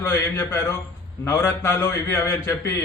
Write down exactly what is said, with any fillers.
ఏం చెప్పారు, నవరత్నాలు ఇవి అవి అని చెప్పి